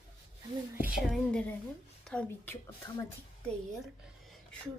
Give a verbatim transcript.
Hemen aşağı indirelim. Tabii ki otomatik değil. Şuradan